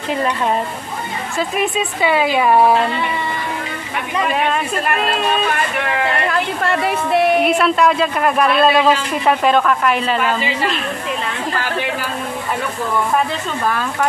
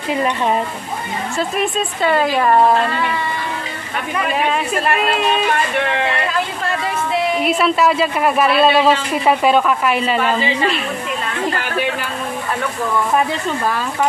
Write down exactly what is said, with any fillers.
Sila lahat. So, three sister yan. Yeah, si Happy Father's Day. Isang tao dyan kakagaling lang ng hospital pero kakain na lang. Father ng ano ko. Father mo ba?